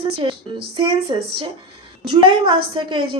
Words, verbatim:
sense এসছে জুলাই মাস থেকে এই